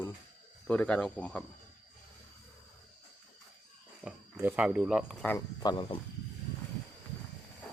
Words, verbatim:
ตัวเดียวกันของผมครับเดี๋ยวพาไปดูรอบฟันฟันกันครับ